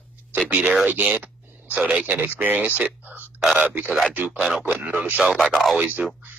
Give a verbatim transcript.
to be there again so they can experience it, uh, because I do plan on putting on the show like I always do.